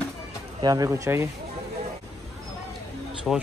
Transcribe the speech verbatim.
यहाँ पे कुछ चाहिए सोच